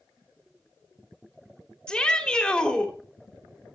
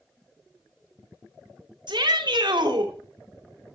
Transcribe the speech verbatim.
Damn you!